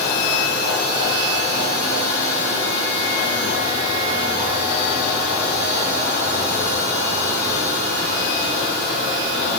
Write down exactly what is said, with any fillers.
(no speech)